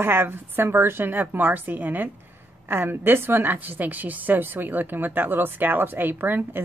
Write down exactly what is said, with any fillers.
have some version of Marcy in it. Um, this one, I just think she's so sweet looking with that little scallops apron.